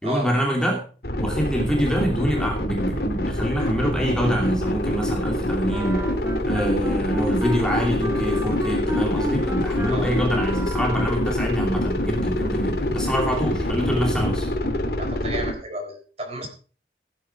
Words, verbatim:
يقوم اه البرنامج ده واخد لي الفيديو ده مديهولي بقى- بي- بيخليني احمله باي جوده انا عايزها، ممكن مثلا ألف وثمانين، آه لو الفيديو عالي تو كيه فور كيه، انت فاهم قصدي؟ بحمله باي جوده انا عايزها. الصراحه البرنامج ده ساعدني عامه جدا جدا جدا، بس ما رفعتوش، خليته لنفسي انا بس. لا طب ده جامد، حلو قوي. طب مثلا